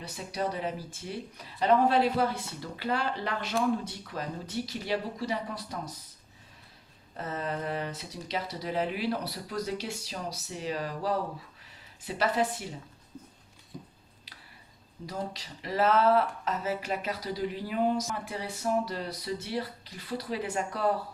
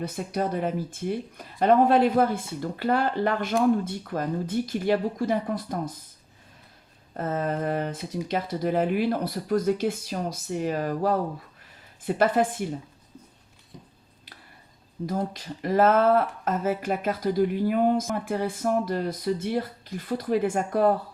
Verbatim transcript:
le secteur de l'amitié. Alors on va les voir ici. Donc là, l'argent nous dit quoi? Nous dit qu'il y a beaucoup d'inconstance. Euh, c'est une carte de la lune. On se pose des questions. C'est euh, waouh, c'est pas facile. Donc là, avec la carte de l'union, c'est intéressant de se dire qu'il faut trouver des accords